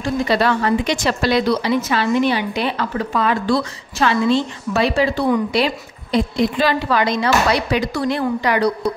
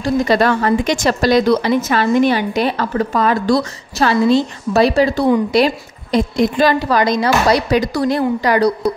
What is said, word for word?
ఉంటుంది కదా, అందుకే చెప్పలేదు అని చాందిని అంటే అప్పుడు పార్దు చాందిని భయపెడుతూ ఉంటే ఎట్లాంటి వాడైనా భయపెడుతూనే ఉంటాడు.